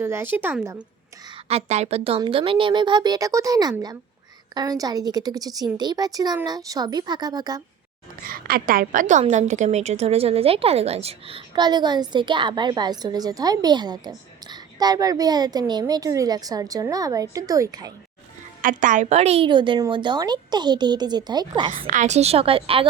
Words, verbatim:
চলে আসি দমদম। আর তারপর দমদমে নেমে ভাবি এটা কোথায় নামলাম, কারণ চারিদিকে তো কিছু চিনতেই পারছিলাম না, সবই ফাঁকা ফাঁকা। আর তারপর দমদম থেকে মেট্রো ধরে চলে যাই টালিগঞ্জ। টালিগঞ্জ থেকে আবার বাস ধরে যেতে হয় বেহালাতে। তারপর বেহালাতে নেমে একটু রিল্যাক্স হওয়ার জন্য আবার একটু দই খাই। আর তারপর এই রোদের মধ্যে অনেকটা হেঁটে হেঁটে যেতে হয় ক্লাস। আর সেই সকাল এগারো